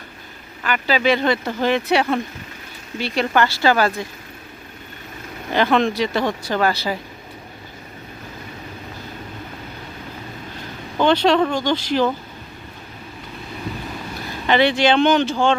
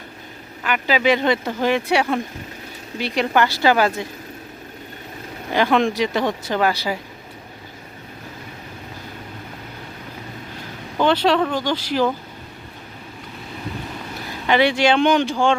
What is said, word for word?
আটটা বের হতে হয়েছে, এখন বিকেল পাঁচটা বাজে, এখন যেতে হচ্ছে বাসায়। অবশ্য রোদস্যও, আর এই যে এমন ঝড়